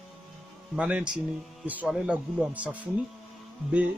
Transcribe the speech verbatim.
Manentini iswale la gulu amsafuni be